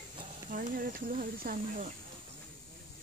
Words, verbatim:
Hari ada puluh hari sana.